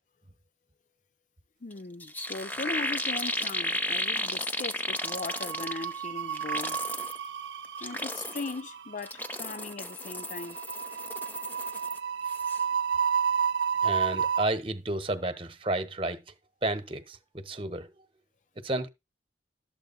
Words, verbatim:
Hmm. Soul food has its own charm. I eat biscuits with water when I'm feeling bored. And it's strange but calming at the same time. And I eat dosa batter fried like pancakes with sugar. It's